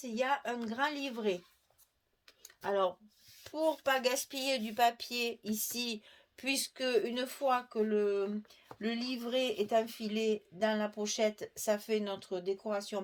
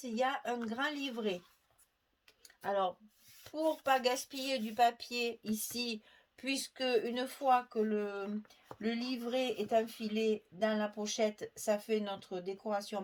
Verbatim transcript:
il y a un grain livré. Alors, pour ne pas gaspiller du papier ici, puisque une fois que le, le livret est enfilé dans la pochette, ça fait notre décoration